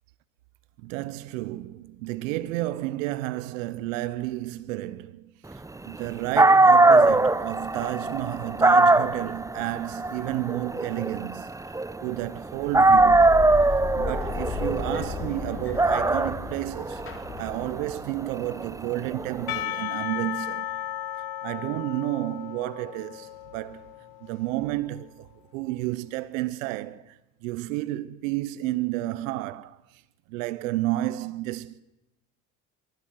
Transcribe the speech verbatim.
That's true. The gateway of India has a lively spirit. The right opposite of Taj, Mah- Taj Hotel adds even more elegance to that whole view. But if you ask me about iconic places, I always think about the Golden Temple in Amritsar. I don't know what it is, but the moment who you step inside, you feel peace in the heart, like a noise dis-